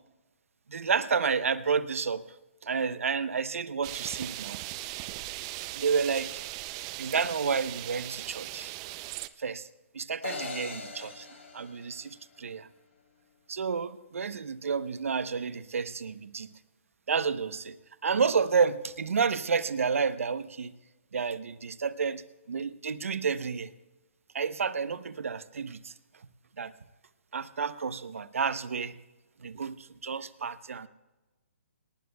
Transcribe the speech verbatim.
The last time I, I brought this up, and, and I said what to sit now, they were like, is that not why we went to church? First, we started the year in the church and we received prayer. So going to the club is not actually the first thing we did. That's what they'll say. And most of them, it did not reflect in their life that okay, they, are, they, they started, they do it every year. And in fact, I know people that have stayed with that after crossover, that's where they go to just party and